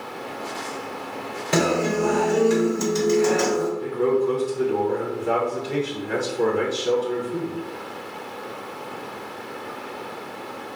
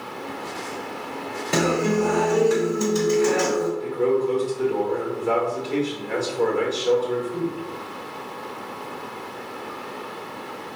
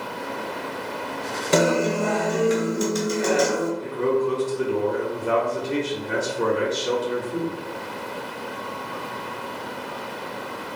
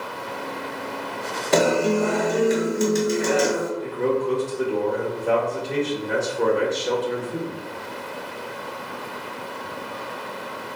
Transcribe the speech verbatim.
The crow close to the door and without hesitation asked for a night's shelter and food.